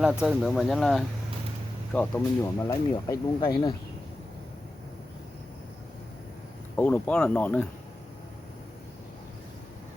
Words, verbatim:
là chơi nữa mà nhá là có tôm mình nhỏ mà lấy miệng cái đúng cái này ô nó bó là nọ nữa